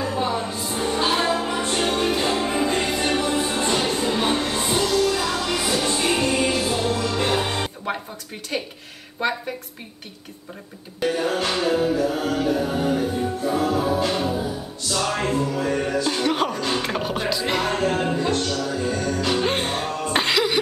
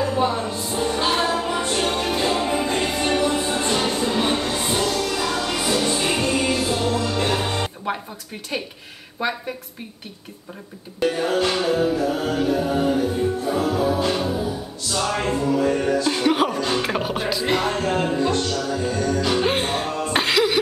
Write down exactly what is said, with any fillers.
White Fox Boutique. White Fox Boutique is what I put the Oh god.